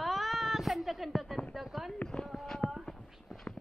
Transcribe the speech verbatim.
Ah, ganda, ganda, ganda, ganda.